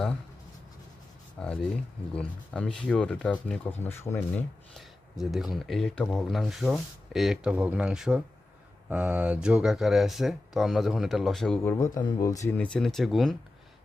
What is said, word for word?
আর ই গুণ। আমি শিওর এটা আপনি কখনো শোনেননি যে দেখুন এই একটা ভগ্নাংশ, এই একটা ভগ্নাংশ যোগ আকারে আছে। তো আমরা যখন এটা লসাগু করব তো আমি বলছি নিচে নিচে গুণ,